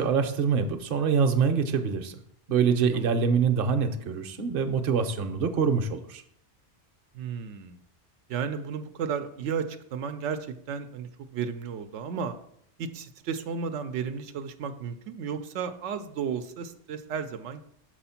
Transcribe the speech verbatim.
araştırma yapıp sonra yazmaya geçebilirsin. Böylece ilerlemeni daha net görürsün ve motivasyonunu da korumuş olursun. Hımm. Yani, bunu bu kadar iyi açıklaman gerçekten, hani, çok verimli oldu ama hiç stres olmadan verimli çalışmak mümkün mü? Yoksa az da olsa stres her zaman